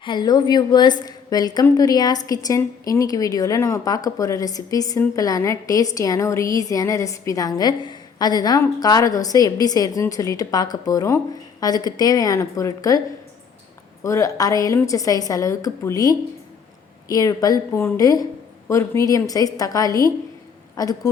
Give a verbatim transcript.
Hello viewers, welcome to Riyaz kitchen. இன்றைக்கி வீடியோவில் நம்ம பார்க்க போகிற ரெசிபி சிம்பிளான டேஸ்டியான ஒரு ஈஸியான ரெசிபி தாங்க. அதுதான் கார தோசை எப்படி செய்கிறதுன்னு சொல்லிட்டு பார்க்க போகிறோம். அதுக்கு தேவையான பொருட்கள்: ஒரு அரை எலுமிச்சை சைஸ் அளவுக்கு புளி, ஏழு பல் பூண்டு, ஒரு மீடியம் சைஸ் தக்காளி, அது